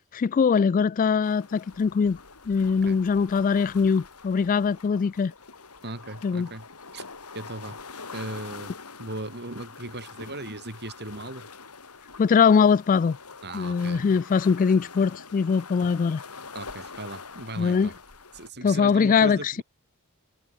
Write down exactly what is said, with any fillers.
Ficou, olha, agora está tá aqui tranquilo. Eh, não, já não está a dar erro nenhum. Obrigada pela dica. Ok, Tá bom. ok. Então vá. Eh, boa. O o que é que vais fazer agora? Ias aqui ias ter uma aula? Vou tirar uma aula de paddle. Ah, ok. Eh, faço um bocadinho de desporto e vou para lá agora. Ok, vai lá. Vai Está lá bem? então. Se, se me Então vá, precisares de alguma obrigada, coisa, Cristina.